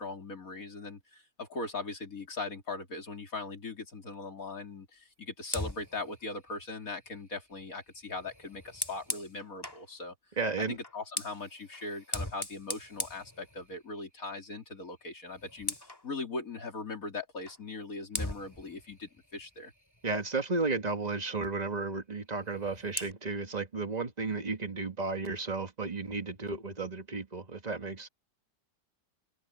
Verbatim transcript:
strong memories. And then, of course, obviously the exciting part of it is when you finally do get something on the line and you get to celebrate that with the other person. That can definitely, I could see how that could make a spot really memorable. So yeah, I think it's awesome how much you've shared kind of how the emotional aspect of it really ties into the location. I bet you really wouldn't have remembered that place nearly as memorably if you didn't fish there. Yeah, it's definitely like a double-edged sword whenever we're you're talking about fishing too. It's like the one thing that you can do by yourself, but you need to do it with other people, if that makes